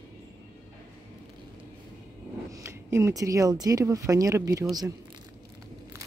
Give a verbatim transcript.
И материал дерева фанера березы.